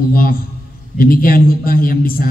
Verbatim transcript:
Allah. Demikian khutbah yang bisa